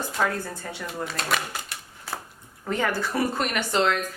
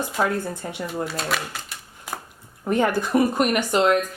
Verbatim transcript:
party's intentions were made. We have the Queen of Swords.